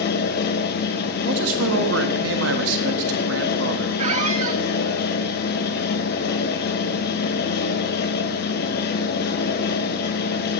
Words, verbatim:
We'll just run over and pay my respects to Grandfather.